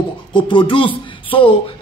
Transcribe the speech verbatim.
kò produce so